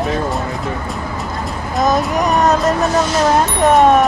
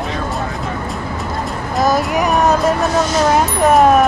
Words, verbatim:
Oh yeah, Lin-Manuel Miranda.